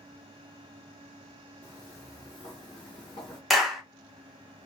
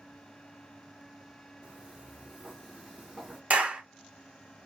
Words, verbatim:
(no speech)